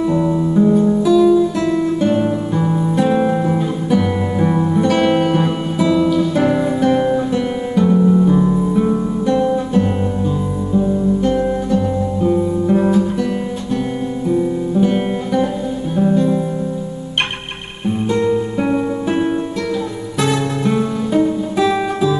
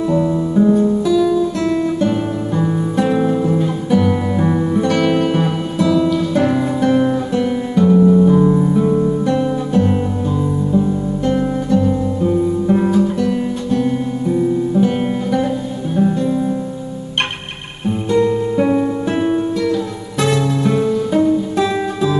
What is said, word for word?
(no speech)